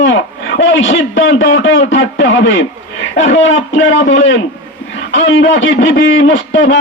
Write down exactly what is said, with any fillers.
ওই সিদ্ধান্ত অটল থাকতে হবে। এখন আপনারা বলেন, আমরা কি বিবি মুস্তফা